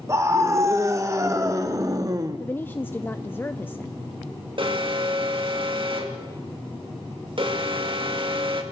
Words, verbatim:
The Venetians did not deserve his sentence.